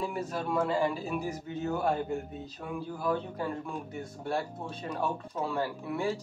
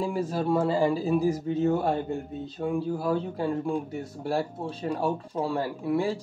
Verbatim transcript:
My name is Harman, and in this video I will be showing you how you can remove this black portion out from an image.